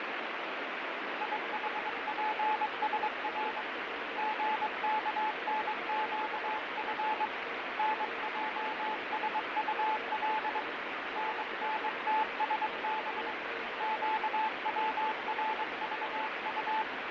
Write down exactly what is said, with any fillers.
(no speech)